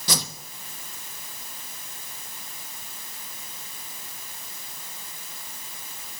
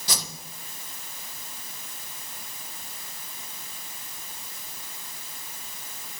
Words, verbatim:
(no speech)